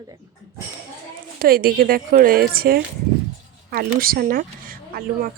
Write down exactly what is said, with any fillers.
তো এইদিকে দেখো রয়েছে আলু সানা, আলু মাখা।